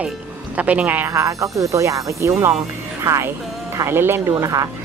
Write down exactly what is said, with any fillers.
จะเป็นยังไงนะคะก็คือตัวอย่างเมื่อกี้อุ้มลองถ่ายถ่ายเล่นๆดูนะคะ